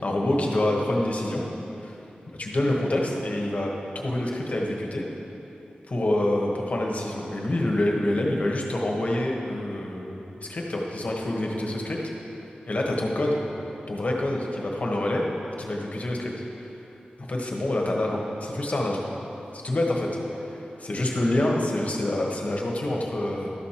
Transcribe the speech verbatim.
Un robot qui doit prendre une décision, tu lui donnes le contexte et il va trouver le script à exécuter pour, euh, pour prendre la décision. Et lui, le, le L M, il va juste te renvoyer le script en disant qu'il faut exécuter ce script. Et là, tu as ton code, ton vrai code qui va prendre le relais, qui va exécuter le script. En fait, c'est bon, là, t'as d'avant. C'est juste ça, là. C'est tout bête, en fait. C'est juste le lien, c'est la, la jointure entre...